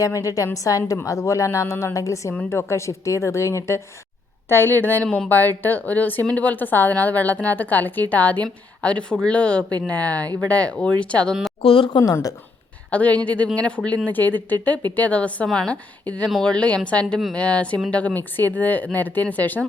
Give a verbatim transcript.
ചെയ്യാൻ വേണ്ടിയിട്ട് എംസാൻഡും അതുപോലെ തന്നെ ആണെന്നുണ്ടെങ്കിൽ സിമെൻറ്റും ഒക്കെ ഷിഫ്റ്റ് ചെയ്ത് ഇത് കഴിഞ്ഞിട്ട് ടൈലിടുന്നതിന് മുമ്പായിട്ട് ഒരു സിമെൻറ്റ് പോലത്തെ സാധനം അത് വെള്ളത്തിനകത്ത് കലക്കിയിട്ട് ആദ്യം അവർ ഫുള്ള് പിന്നെ ഇവിടെ ഒഴിച്ച് അതൊന്ന് കുതിർക്കുന്നുണ്ട്. അത് കഴിഞ്ഞിട്ട് ഇത് ഇങ്ങനെ ഫുള്ള് ഇന്ന് ചെയ്തിട്ടിട്ട് പിറ്റേ ദിവസമാണ് ഇതിൻ്റെ മുകളിൽ എംസാൻഡും സിമെൻറ്റും ഒക്കെ മിക്സ് ചെയ്ത് നിരത്തിയതിന് ശേഷം